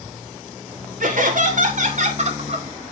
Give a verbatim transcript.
(no speech)